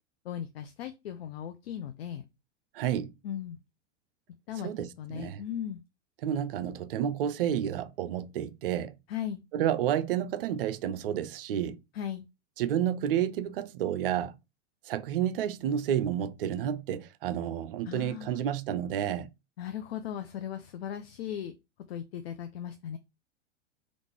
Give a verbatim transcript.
どうにかしたいっていう方が大きいので、はい。うん、一旦はちょっそうですとね、うね。ん、でもなんかあの、とてもこう誠意がを持っていて、はい、それはお相手の方に対してもそうですし、はい、自分のクリエイティブ活動や作品に対しての誠意も持ってるなって、あの、ほんとに感じあましたので、あ、なるほど、それは素晴らしいこと言っていただけましたね。